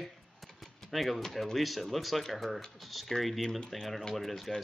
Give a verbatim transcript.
I think at least it looks like a her scary demon thing. I don't know what it is, guys.